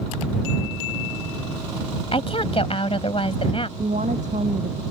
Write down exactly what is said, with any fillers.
I can't go out, otherwise the map. You want to tell me the